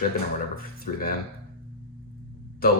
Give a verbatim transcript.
shipping or whatever through them. The